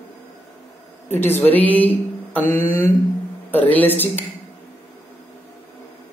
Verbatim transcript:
it is very unrealistic